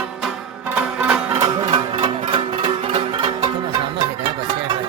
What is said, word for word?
他们还没还在那个线上。